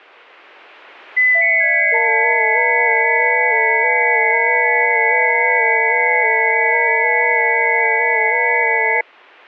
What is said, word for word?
(no speech)